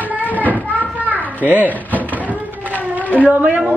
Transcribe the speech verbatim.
Oke. Lo mau yang